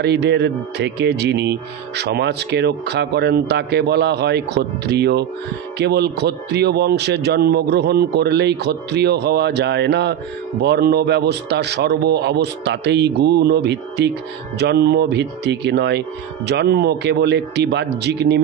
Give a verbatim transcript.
নারীদের থেকে যিনি সমাজকে রক্ষা করেন তাকে বলা হয় ক্ষত্রিয়। কেবল ক্ষত্রিয় বংশে জন্মগ্রহণ করলেই ক্ষত্রিয় হওয়া যায় না। বর্ণ ব্যবস্থা সর্ব অবস্থাতেই গুণভিত্তিক, জন্মভিত্তিক নয়। জন্ম কেবল একটি বাহ্যিক নিমিত্ত।